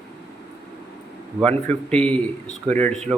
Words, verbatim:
one fifty square యార్డ్స్లో